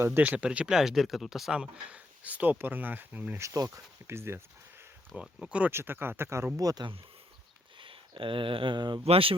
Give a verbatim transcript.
дешля перечіпляєш, дирка тут та сама. Стопор нахрен, блін, шток і піздець. От. Ну, коротше, така, така робота. Е, ваші